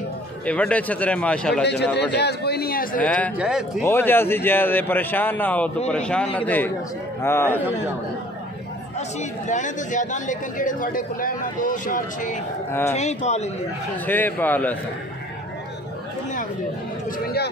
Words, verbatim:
ये बड़े छतरे माशाल्लाह जनाब बड़े कोई नहीं है हो जासी जायज परेशान ना हो तो परेशान ना थे हां ਅਸੀਂ ਲੈਣੇ ਤੇ ਜ਼ਿਆਦਾ ਲੇਕਿਨ ਜਿਹੜੇ ਤੁਹਾਡੇ ਕੋਲ ਹੈ ਨਾ दो चार छह छह ਹੀ ਪਾ ਲੈਂਦੇ छह ਪਾ ਲੈ ਕਿੰਨੇ ਆ ਗਏ पचपन